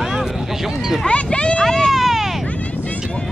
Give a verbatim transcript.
Région. Allez,